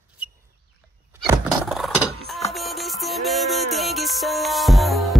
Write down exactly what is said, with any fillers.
I've been distant, baby, think it's so long.